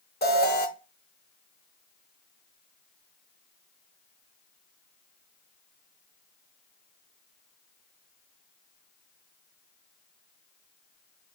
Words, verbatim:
(no speech)